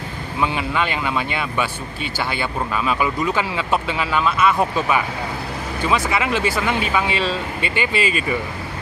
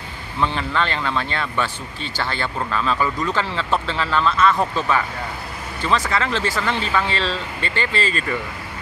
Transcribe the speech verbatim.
mengenal yang namanya Basuki Cahayapurnama. Kalau dulu kan ngetop dengan nama Ahok tuh Pak. Ya. Cuma sekarang lebih senang dipanggil B T P gitu.